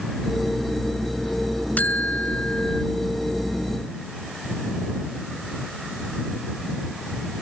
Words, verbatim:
(no speech)